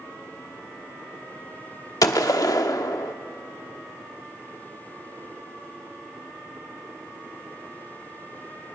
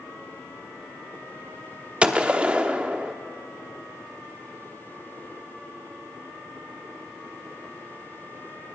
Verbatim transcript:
(no speech)